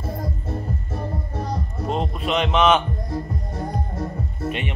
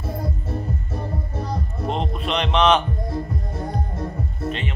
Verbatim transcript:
Buhok ko sa ima.